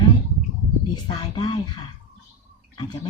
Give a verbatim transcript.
ดีไซน์ได้ค่ะอาจจะไม่